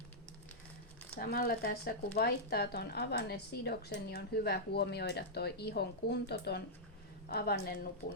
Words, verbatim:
Samalla tässä kun vaihtaa ton avannesidoksen, niin on hyvä huomioida toi ihon kunto ton avannenupun